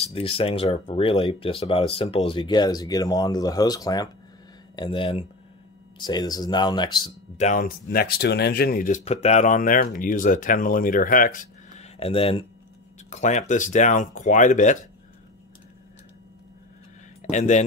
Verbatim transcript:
these things are really just about as simple as you get, as you get them onto the hose clamp, and then say this is now next down next to an engine, you just put that on there, use a ten millimeter hex, and then clamp this down quite a bit, and then